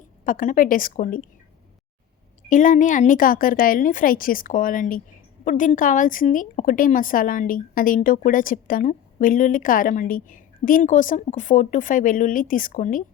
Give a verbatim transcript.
పక్కన పెట్టేసుకోండి. ఇలానే అన్ని కాకరకాయలని ఫ్రై చేసుకోవాలండి. ఇప్పుడు దీనికి కావాల్సింది ఒకటే మసాలా అండి, అదేంటో కూడా చెప్తాను. వెల్లుల్లి కారం అండి. దీనికోసం ఒక ఫోర్ టు ఫైవ్ వెల్లుల్లి తీసుకోండి.